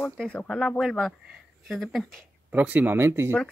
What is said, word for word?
Ojalá vuelva de repente. Próximamente.